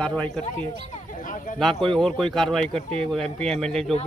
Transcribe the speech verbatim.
कार्रवाई करती है, ना कोई और कोई कार्रवाई करती है। वो M P M L A जो